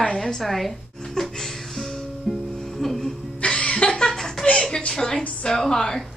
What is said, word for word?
Sorry, I'm sorry. You're trying so hard.